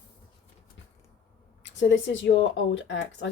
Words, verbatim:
So this is your old ex. I